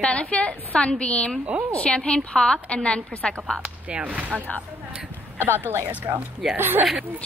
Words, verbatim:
Benefit, Sunbeam, oh. Champagne Pop, and then Prosecco Pop. Damn. On top. About the layers, girl. Yes.